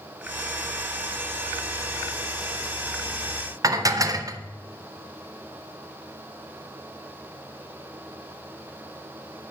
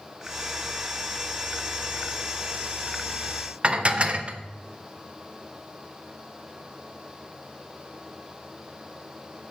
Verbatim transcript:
(no speech)